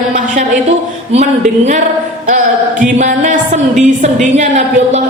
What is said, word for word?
mahsyar itu mendengar uh, gimana sendi-sendinya Nabi Allah